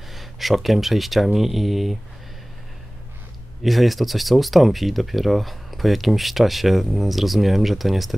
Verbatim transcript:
szokiem, przejściami i, i że jest to coś, co ustąpi. Dopiero po jakimś czasie zrozumiałem, że to niestety